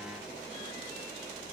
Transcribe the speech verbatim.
(no speech)